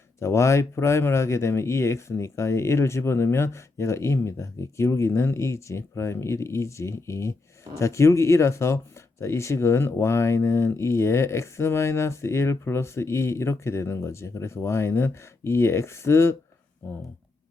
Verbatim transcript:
자, y 프라임을 하게 되면 이 x니까 일을 집어넣으면 얘가 이입니다. 기울기는 이지. 프라임 일이 이지. 이. 자, 기울기 이라서 자, 이 식은 y는 이에 x 마이너스 일 플러스 이 이렇게 되는 거지. 그래서 y는 이에 x 어